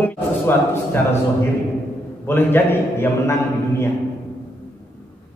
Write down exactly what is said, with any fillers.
sesuatu secara zahir. Boleh jadi dia menang di dunia,